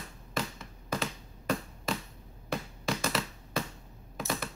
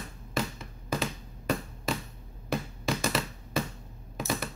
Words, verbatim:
(no speech)